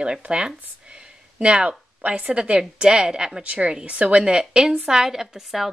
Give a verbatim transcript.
plants. Now, I said that they're dead at maturity. So when the inside of the cell